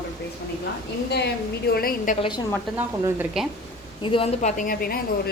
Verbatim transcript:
Price பண்ணிக்கலாம். இந்த வீடியோவில் இந்த கலெக்ஷன் மட்டும்தான் கொண்டு வந்திருக்கேன். இது வந்து பார்த்திங்க அப்படின்னா இந்த ஒரு